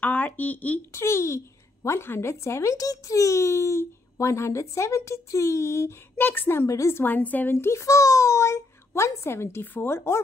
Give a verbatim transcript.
R E E, tree. one hundred seventy-three. one hundred seventy-three. Next number is one hundred seventy-four. one hundred seventy-four or